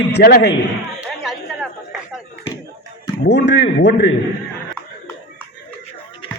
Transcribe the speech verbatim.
ஜலகை மூன்று ஒன்று.